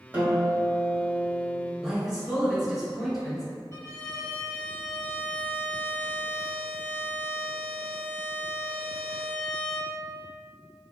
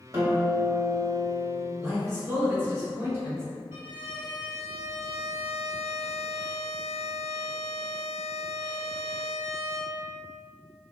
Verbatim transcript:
Life is full of its disappointments.